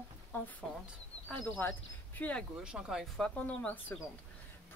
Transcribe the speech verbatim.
en fente, à droite, puis à gauche, encore une fois pendant vingt secondes.